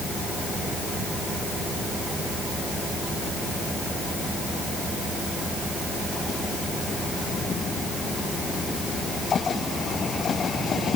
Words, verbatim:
(no speech)